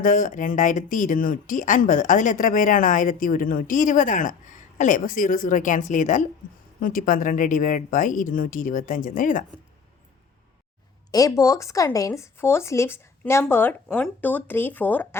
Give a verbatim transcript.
അത് രണ്ടായിരത്തി ഇരുന്നൂറ്റി അൻപത്. അതിലെത്ര പേരാണ്? ആയിരത്തി ഒരുന്നൂറ്റി ഇരുപതാണ് അല്ലേ? അപ്പോൾ സീറോ സീറോ ക്യാൻസൽ ചെയ്താൽ നൂറ്റി പന്ത്രണ്ട് ഡിവൈഡ് ബൈ ഇരുന്നൂറ്റി ഇരുപത്തഞ്ച് എന്ന് എഴുതാം. A box contains four slips numbered one two three four